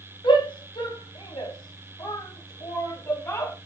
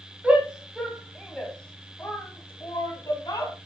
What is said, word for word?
Spencer Enos turned toward the mouth